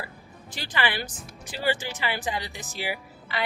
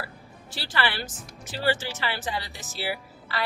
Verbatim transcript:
two times, two or three times out of this year, I